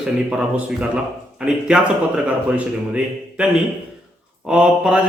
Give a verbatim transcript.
त्यांनी पराभव स्वीकारला आणि त्याच पत्रकार परिषदेमध्ये त्यांनी पराजय